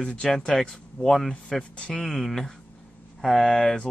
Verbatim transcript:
The Gentex one fifteen has